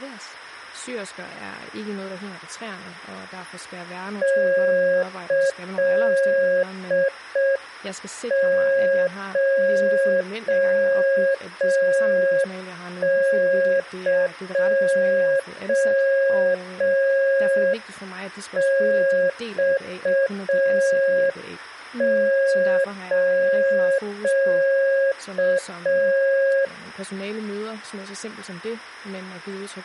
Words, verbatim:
Yes. Syersker er ikke noget, der hænger på træerne, og derfor skal jeg værne utrolig godt om mine medarbejdere. Det skal man under alle omstændigheder, men jeg skal sikre mig, at jeg har ligesom det fundament, jeg er i gang med at opbygge, at det skal være sammen med det personale, jeg har nu. Jeg føler virkelig, at det er det, er det rette personale, jeg har fået ansat, og øh, derfor er det vigtigt for mig, at de skal også føle, at de er en del af A B A, og ikke kun at de er ansat i A B A. Mm. Så derfor har jeg rigtig meget fokus på sådan noget som personalemøder, som er så simpelt som det, men at give udtryk